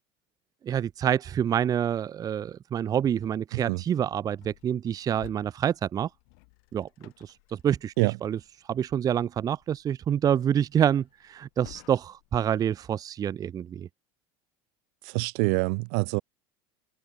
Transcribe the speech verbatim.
ja, die Zeit für meine äh, für mein Hobby, für meine Mhm. kreative Arbeit wegnehmen, die ich ja in meiner Freizeit mache. Ja, und das das möchte ich nicht, Ja. weil das habe ich schon sehr lang vernachlässigt und da würde ich gern das doch parallel forcieren irgendwie. Verstehe. Also